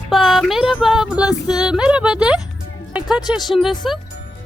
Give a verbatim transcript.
Merhaba, merhaba ablası. Merhaba de. Kaç yaşındasın?